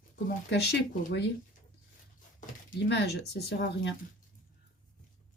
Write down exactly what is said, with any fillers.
comment cacher, quoi, vous voyez. L'image, ça sert à rien.